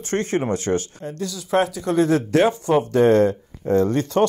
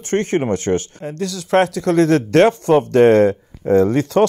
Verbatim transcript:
three kilometers. And this is practically the depth of the uh, lithos.